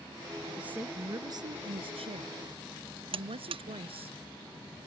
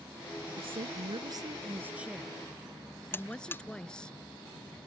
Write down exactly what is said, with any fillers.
He sat nervously in his chair, and once or twice